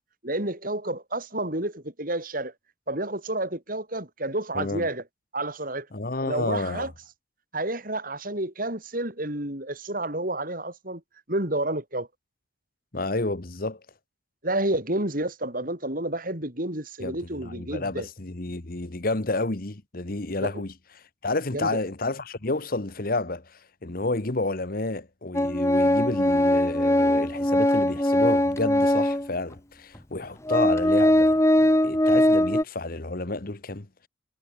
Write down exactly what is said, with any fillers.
لان الكوكب اصلا بيلف في اتجاه الشرق، فبياخد سرعه الكوكب كدفعه تمام. زياده على سرعته. لو راح اه عكس هيحرق عشان يكنسل ال- السرعه اللي هو عليها اصلا من دوران الكوكب. ما ايوه بالظبط. لا هي جيمز يا اسطى بجد الله، انا بحب الجيمز يا ابن السيميليتنج اللعيبه، لا جدا بس دي دي دي, دي جامده قوي دي، ده دي يا لهوي. انت عارف انت جامده. ع- انت عارف عشان يوصل في لعبه ان هو يجيب علماء وي- ويجيب ال- الحسابات اللي بيحسبوها بجد صح فعلا ويحطها على لعبه. انت عارف ده بيدفع للعلماء دول كام؟